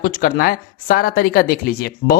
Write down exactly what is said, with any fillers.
कुछ करना है, सारा तरीका देख लीजिए। बहुत